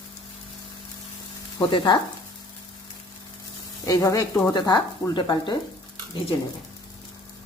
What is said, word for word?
হতে থাক, এইভাবে একটু হতে থাক, উল্টে পাল্টে ভেজে নেবে।